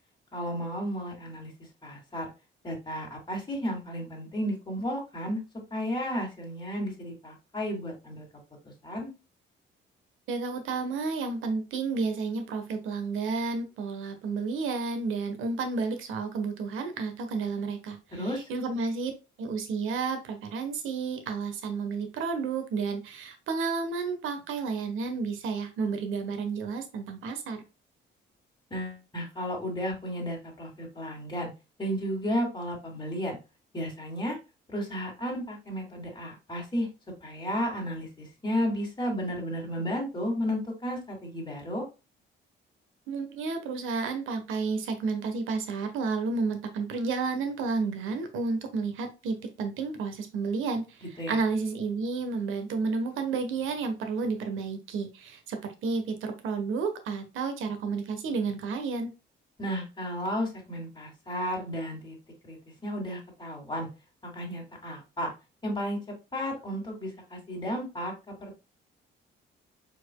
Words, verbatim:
Kalau mau mulai analisis pasar, data apa sih yang paling penting dikumpulkan supaya hasilnya bisa dipakai buat ambil keputusan? Data utama yang penting biasanya profil pelanggan, pola pembelian, dan umpan balik soal kebutuhan atau kendala mereka. Terus, Informasi seperti usia, preferensi, alasan memilih produk, dan pengalaman pakai layanan bisa ya memberi gambaran jelas tentang pasar. nah kalau udah punya data profil pelanggan dan juga pola pembelian, biasanya perusahaan pakai metode apa sih supaya analisisnya bisa benar-benar membantu menentukan strategi baru? Umumnya perusahaan pakai segmentasi pasar lalu memetakan perjalanan pelanggan untuk melihat titik penting proses pembelian. Gitu ya. Analisis ini membantu menemukan bagian yang perlu diperbaiki, seperti fitur produk atau cara komunikasi dengan klien. Nah, kalau segmen pasar dan titik kritisnya udah ketahuan, langkah nyata apa yang paling cepat untuk bisa kasih dampak ke